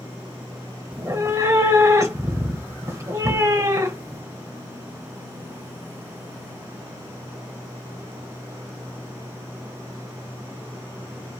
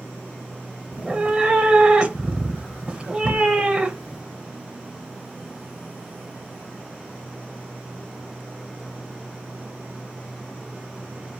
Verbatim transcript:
(no speech)